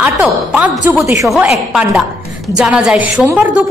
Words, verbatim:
আটক পাঁচ যুবতী সহ এক পান্ডা। জানা যায় সোমবার দুপুর